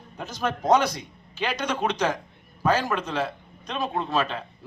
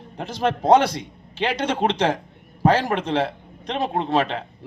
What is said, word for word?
That is my policy. கேட்டது கொடுத்தேன், பயன்படுத்தலை, திரும்ப கொடுக்க மாட்டேன்.